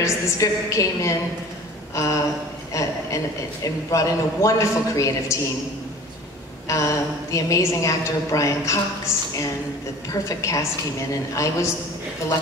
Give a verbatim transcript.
The script came in uh, and, and brought in a wonderful creative team. Uh, the amazing actor Brian Cox and the perfect cast came in, and I was the lucky